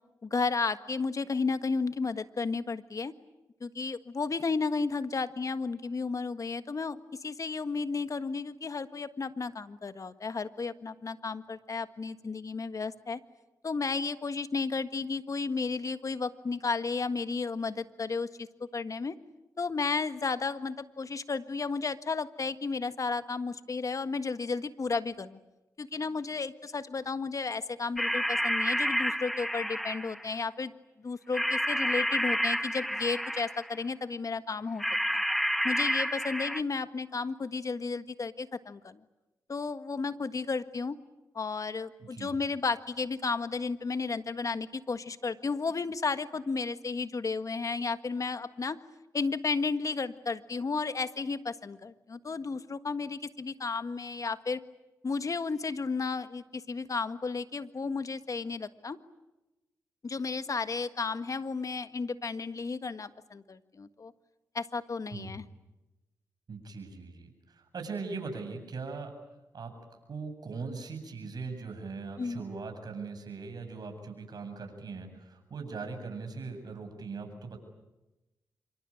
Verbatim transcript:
घर आके मुझे कहीं न कहीं उनकी मदद करनी पड़ती है, क्योंकि वो भी कहीं न कहीं थक जाती हैं, अब उनकी भी उम्र हो गई है। तो मैं किसी से ये उम्मीद नहीं करूँगी, क्योंकि हर कोई अपना-अपना काम कर रहा होता है, हर कोई अपना-अपना काम करता है, अपनी ज़िंदगी में व्यस्त है। तो मैं ये कोशिश नहीं करती कि कोई मेरे लिए कोई वक़्त निकाले या मेरी अ, मदद करे उस चीज़ को करने में। तो मैं ज़्यादा मतलब कोशिश करती हूँ, या मुझे अच्छा लगता है कि मेरा सारा काम मुझ पे ही रहे और मैं जल्दी-जल्दी पूरा भी करूँ। क्योंकि ना मुझे एक तो सच बताऊँ, मुझे ऐसे काम बिल्कुल पसंद नहीं है जो कि दूसरों के ऊपर डिपेंड होते हैं, या फिर दूसरों के से रिलेटेड होते हैं कि जब ये कुछ ऐसा करेंगे तभी मेरा काम हो सकता है। मुझे ये पसंद है कि मैं अपने काम खुद ही जल्दी-जल्दी करके ख़त्म करूँ। तो वो मैं खुद ही करती हूँ, और जो जी। मेरे बाकी के भी काम होते हैं जिन पे मैं निरंतर बनाने की कोशिश करती हूँ, वो भी सारे खुद मेरे से ही जुड़े हुए हैं, या फिर मैं अपना इंडिपेंडेंटली कर करती हूँ और ऐसे ही पसंद करती हूँ। तो दूसरों का मेरे किसी भी काम में, या फिर मुझे उनसे जुड़ना इ किसी भी काम को लेके, वो मुझे सही नहीं लगता। जो मेरे सारे काम हैं वो मैं इंडिपेंडेंटली ही करना पसंद करती हूँ, तो ऐसा तो नहीं है। जी, जी, जी। अच्छा ये बताइए क्या आपको कौन-सी चीज़ें जो हैं आप हुँ। शुरुआत करने से या जो आप जो भी काम करती हैं, वो जारी करने से रोकती हैं? आप तो बत